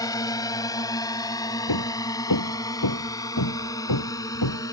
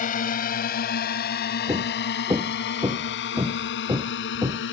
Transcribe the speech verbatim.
(no speech)